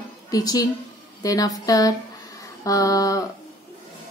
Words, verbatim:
teaching. Then after uh,